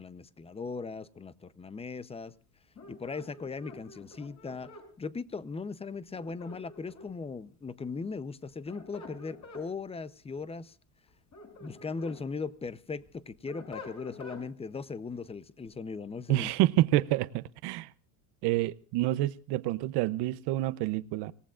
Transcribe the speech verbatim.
las mezcladoras, con las tornamesas, y por ahí saco ya mi cancioncita. Repito, no necesariamente sea buena o mala, pero es como lo que a mí me gusta hacer. Yo me puedo perder horas y horas buscando el sonido perfecto que quiero para que dure solamente dos segundos el, el sonido, ¿no? Sí. Eh, no sé si de pronto te has visto una película